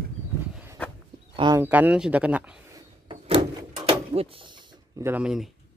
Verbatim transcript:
Ang kanan sudah kena. Wuts, ini dalamnya nih.